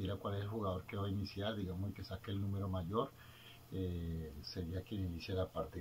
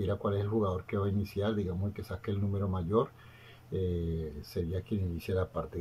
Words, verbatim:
Mira cuál es el jugador que va a iniciar, digamos que saque el número mayor, eh, sería quien inicie la partida.